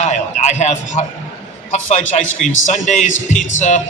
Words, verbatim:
I have Huff Fudge ice cream sundaes, pizza,